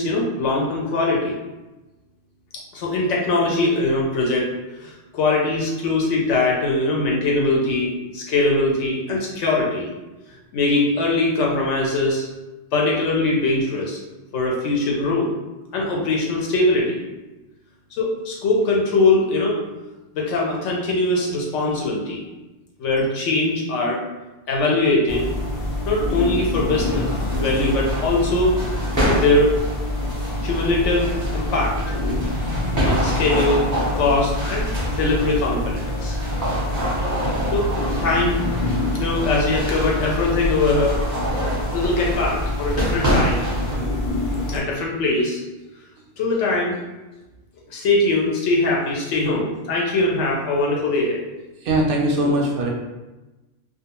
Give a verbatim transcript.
you know long-term quality. So in technology, you know project quality is closely tied to you know maintainability, scalability, and security, making early compromises particularly dangerous for a future growth and operational stability. So scope control, you know, become a continuous responsibility where change are evaluated not only for business value but also for their cumulative impact on scale, cost, and delivery components. So time, you know, as we have covered everything over, we will get back for a different time, a different place. Till the time, stay tuned, stay happy, stay home. Thank you and have a wonderful day. Yeah, thank you so much for it.